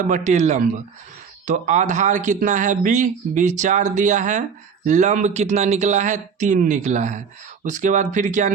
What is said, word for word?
बटे लंब, तो आधार कितना है बी, बी चार दिया है, लंब कितना निकला है तीन निकला है। उसके बाद फिर क्या